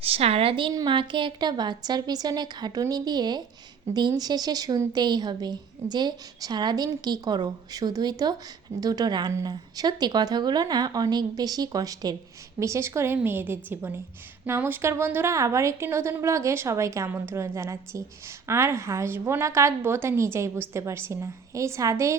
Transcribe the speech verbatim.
সারাদিন মাকে একটা বাচ্চার পিছনে খাটুনি দিয়ে দিন শেষে শুনতেই হবে যে সারাদিন কী করো, শুধুই তো দুটো রান্না। সত্যি কথাগুলো না অনেক বেশি কষ্টের, বিশেষ করে মেয়েদের জীবনে। নমস্কার বন্ধুরা, আবার একটি নতুন ব্লগে সবাইকে আমন্ত্রণ জানাচ্ছি। আর হাসবো না কাঁদবো তা নিজেই বুঝতে পারছি না। এই ছাদে